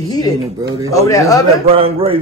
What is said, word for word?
Heated, bro. Oh, that oven? That brown gravy.